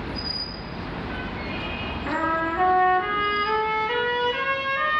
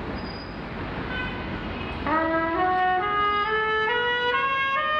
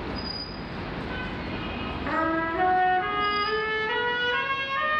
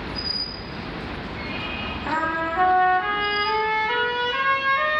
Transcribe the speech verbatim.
(no speech)